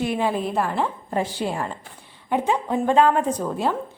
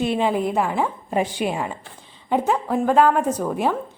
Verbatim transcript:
കഴിഞ്ഞാൽ ഏതാണ്? റഷ്യയാണ്. അടുത്ത ഒൻപതാമത്തെ ചോദ്യം,